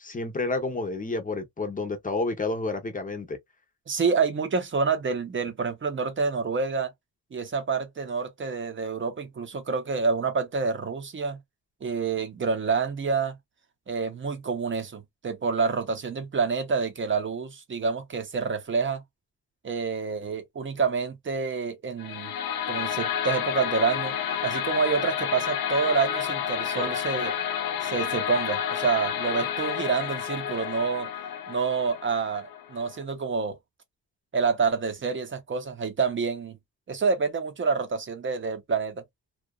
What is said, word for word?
siempre era como de día por, el- por donde estaba ubicado geográficamente. Sí, hay muchas zonas del, del, por ejemplo, el norte de Noruega y esa parte norte de, de Europa, incluso creo que alguna parte de Rusia, eh, Groenlandia, eh, es muy común eso, de por la rotación del planeta, de que la luz, digamos que se refleja eh, únicamente en, como en ciertas épocas del año, así como hay otras que pasan todo el año sin que el sol se, se, se ponga, o sea, lo ves tú girando en círculos, no, no, ah, no siendo como el atardecer y esas cosas, ahí también, eso depende mucho de la rotación de- del planeta.